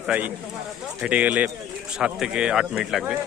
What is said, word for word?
প্রায় হেঁটে গেলে সাত থেকে আট মিনিট লাগবে।